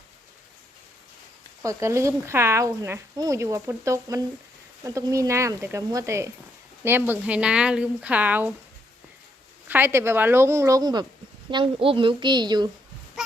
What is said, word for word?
ข่อยก็ลืมข้าวนะหูอยู่ว่าฝนตกมันมันต้องมีน้ำแต่ก็มัวแต่แนมเบิ่งให้น้าลืมข้าวใครแต่แบบว่าลงลงแบบยังอุ้มมิวกี้อยู่